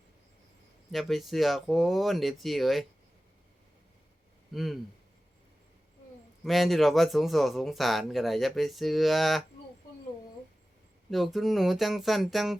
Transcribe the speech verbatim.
อย่าไปเชื่อคนเด็ดสิเอ้ยอืมแม่นที่เราว่าสงสารสงสารก็ได้อย่าไปเชื่อลูกคุณหนูลูกคุณหนูจังสั้นจัง